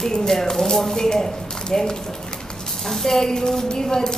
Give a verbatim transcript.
thing, the homework they have. Then after you give a